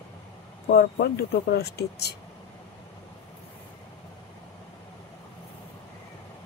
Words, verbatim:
পরপর দুটো cross stitch.